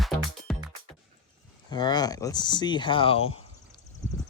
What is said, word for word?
All right, let's see how